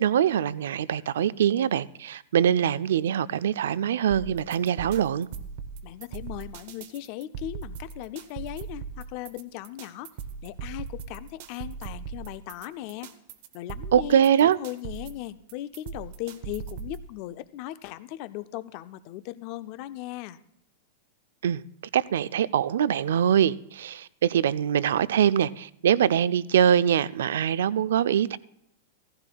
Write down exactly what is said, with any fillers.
Nói hoặc là ngại bày tỏ ý kiến á bạn, mình nên làm gì để họ cảm thấy thoải mái hơn khi mà tham gia thảo luận? Bạn có thể mời mọi người chia sẻ ý kiến bằng cách là viết ra giấy nè, hoặc là bình chọn nhỏ để ai cũng cảm thấy an toàn khi mà bày tỏ nè. Rồi lắng Ok nghe, phản đó. hồi nhẹ nhàng với ý kiến đầu tiên thì cũng giúp người ít nói cảm thấy là được tôn trọng và tự tin hơn nữa đó nha. Ừ, cái cách này thấy ổn đó bạn ơi. Vậy thì bạn mình hỏi thêm nè, nếu mà đang đi chơi nha, mà ai đó muốn góp ý